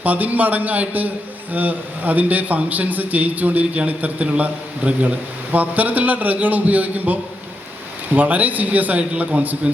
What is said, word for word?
പതിന്മടങ്ങായിട്ട് അതിൻ്റെ ഫങ്ഷൻസ് ചെയ്യിച്ചുകൊണ്ടിരിക്കുകയാണ് ഇത്തരത്തിലുള്ള ഡ്രഗുകൾ. അപ്പോൾ അത്തരത്തിലുള്ള ഡ്രഗുകൾ ഉപയോഗിക്കുമ്പോൾ വളരെ സീരിയസ് ആയിട്ടുള്ള കോൺസിക്വൻസ്